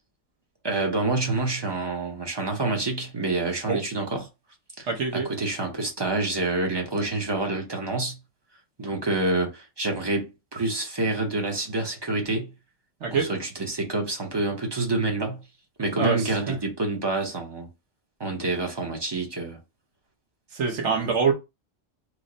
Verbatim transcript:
Euh, ben moi actuellement je suis en, je suis en informatique, mais euh, je suis en Oh, études encore. ok, À ok. côté je fais un peu stage, euh, l'année prochaine je vais avoir de l'alternance. Donc euh, j'aimerais plus faire de la cybersécurité, en Ok. soit du DevSecOps, un peu, un peu tout ce domaine-là, mais quand Ah, même c'est garder des bonnes bases en, en dev informatique. euh. c'est- c'est quand même drôle.